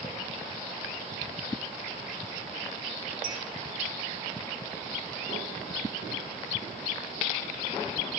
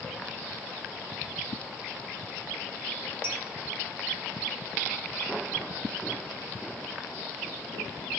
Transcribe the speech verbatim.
(no speech)